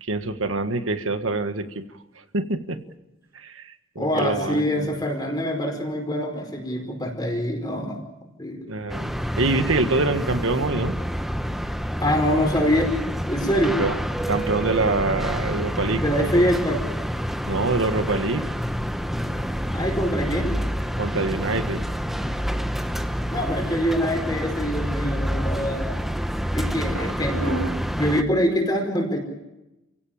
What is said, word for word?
que Enzo Fernández y Caicedo salgan de ese equipo. Oh, así, Enzo Fernández me parece muy bueno para ese equipo, para estar ahí, no. Uh, y viste que el Tottenham era campeón hoy, ¿no? Ah, no, no sabía. ¿En serio? Campeón de la Europa League. ¿De la F A Cup? No, de la Europa League. ¿Ay, contra quién? Contra United. No, pero es que United yo soy yo. ¿Y quién? Yo vi por ahí que estaba como en